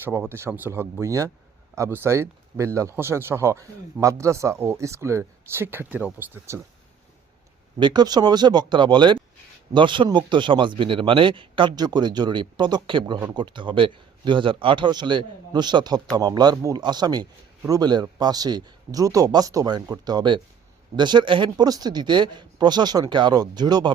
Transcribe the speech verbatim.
সভাপতি শামসুল হক ভুঁইয়া, আবু সাইদ, বেল্লাল হোসেন সহ মাদ্রাসা ও স্কুলের শিক্ষার্থীরা উপস্থিত ছিলেন। বিক্ষোভ সমাবেশে বক্তারা বলেন, দর্শন মুক্ত সমাজ বিনির্মাণে কার্যকরী জরুরি পদক্ষেপ গ্রহণ করতে হবে। দুই হাজার আঠারো সালে নুসরাত হত্যা মামলার মূল আসামি রুবেলের ফাঁসি দ্রুত বাস্তবায়ন করতে হবে। দেশের এহেন পরিস্থিতিতে প্রশাসনকে আরও দৃঢ়ভাবে